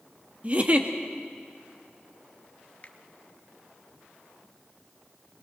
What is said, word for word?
(no speech)